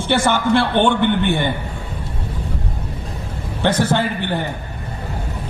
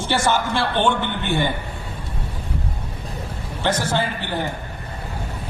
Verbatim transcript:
उसके साथ में और बिल भी है, पेस्टिसाइड बिल है।